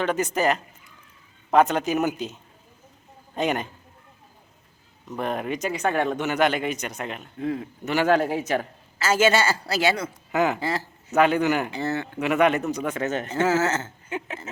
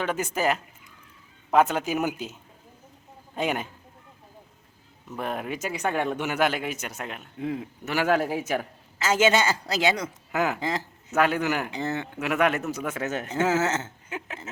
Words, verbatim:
थोडं दिसतंय पाचला तीन म्हणते आहे का नाही बरं विचार की सगळ्याला धुणं झालं का विचार सगळ्याला धुणं झालं का विचार हां झाले धुणं धुणं झालंय तुमचं दसऱ्याचं